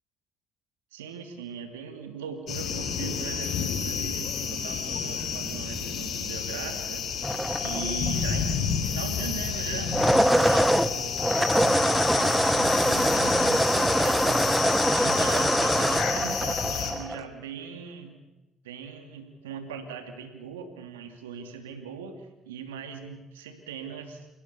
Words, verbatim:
Sim, sim, é bem loucura porque, por exemplo, eu faço, eu faço análise biográfica e já em final de dezembro já o, já bem, bem, com uma qualidade bem boa, com uma influência bem boa, e mais centenas